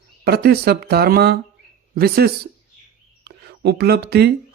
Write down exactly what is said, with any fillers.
પ્રતિ સપ્તાહમાં વિશેષ ઉપલબ્ધિ